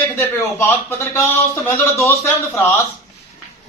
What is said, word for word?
ਦੇਖਦੇ ਪਿਓ ਪਾਕ ਪਤਨ ਕਾ ਉਸ ਮੈਂ ਜਿਹੜਾ ਦੋਸਤ ਹੈ ਫਰਾਜ਼